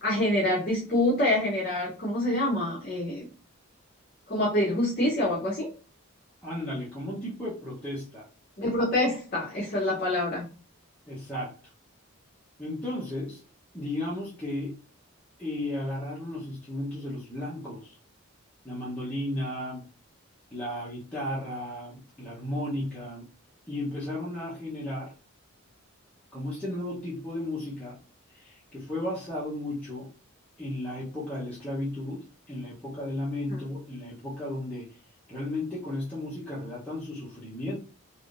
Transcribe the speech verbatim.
a generar disputa y a generar, ¿cómo se llama? Eh, como a pedir justicia o algo así. Ándale, como un tipo de protesta. De protesta, esa es la palabra. Exacto. Entonces, digamos que eh, agarraron los instrumentos de los blancos, la mandolina, la guitarra, la armónica, y empezaron a generar como este nuevo tipo de música que fue basado mucho en la época de la esclavitud, en la época del lamento, uh-huh. en la época donde realmente con esta música relatan su sufrimiento.